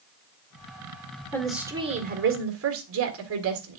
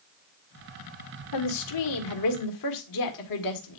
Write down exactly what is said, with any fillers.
From the stream had risen the first jet of her destiny.